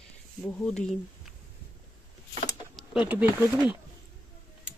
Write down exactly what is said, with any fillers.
বহুদিন একটু বের করে দিবি